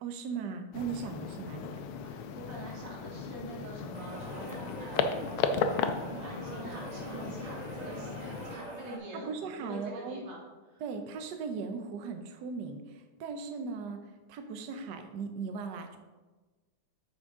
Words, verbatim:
哦，是吗？那你想的是哪里？我本来想的是那个什么南京海什么产这个产这个它不是盐湖这个地海哦，方。对，它是个盐湖，很出名，但是呢，它不是海，你你忘啦？